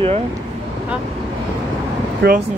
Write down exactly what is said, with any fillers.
Ja. Ha? Wie hast du